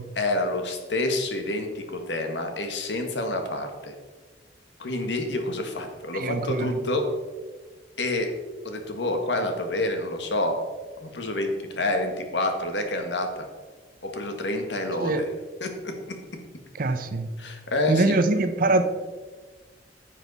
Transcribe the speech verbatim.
era lo stesso identico tema e senza una parte. Quindi io cosa ho fatto? L'ho fatto tutto e ho detto, boh, qua è andato bene, non lo so, ho preso ventitré, ventiquattro, dai che è andata, ho preso trenta e lode. Cazzi. Eh, invece sì. Così ti impara